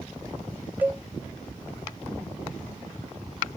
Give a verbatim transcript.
(no speech)